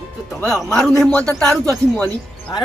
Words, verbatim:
તો તમે અમારું નહીં મોનતા તારું ચોથી મોની